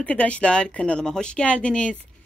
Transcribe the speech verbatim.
Arkadaşlar kanalıma hoş geldiniz.